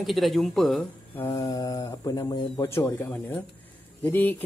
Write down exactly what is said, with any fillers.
Kita dah jumpa uh, apa nama bocor dekat mana. Jadi